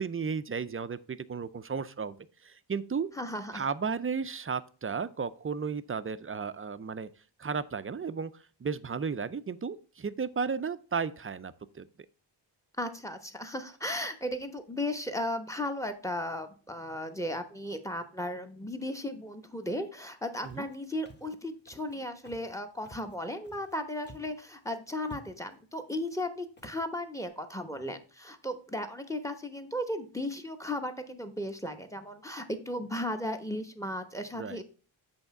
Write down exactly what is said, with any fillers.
নিয়েই যাই যে আমাদের পেটে কোন রকম সমস্যা হবে। কিন্তু হা, হা, হা। খাবারের স্বাদটা কখনোই তাদের আ আ মানে খারাপ লাগে না এবং বেশ ভালোই লাগে। কিন্তু খেতে পারে না তাই খায় না প্রত্যেকদিন। আচ্ছা, আচ্ছা। এটা কিন্তু বেশ আ ভালো একটা আ যে আপনি তা আপনার বিদেশি বন্ধুদের আ তা হু, হু। আপনার নিজের ঐতিহ্য নিয়ে আসলে আ কথা বলেন বা তাদের আসলে আ জানাতে চান। তো এই যে আপনি খাবার নিয়ে কথা বললেন। তো দে অনেকের কাছে কিন্তু এই যে দেশীয় খাবারটা কিন্তু বেশ লাগে। যেমন একটু ভাজা ইলিশ মাছ, সাথে রাইট।